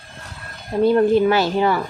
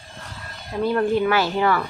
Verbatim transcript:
จะมีบางดินใหม่พี่น้อง